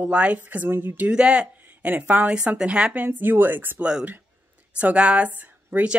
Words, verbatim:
life, because when you do that and it finally something happens, you will explode. So guys, reach out.